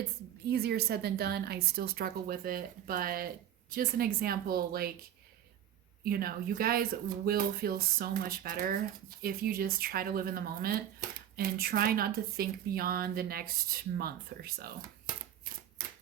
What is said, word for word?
It's easier said than done. I still struggle with it, but just an example, like, you know, you guys will feel so much better if you just try to live in the moment and try not to think beyond the next month or so.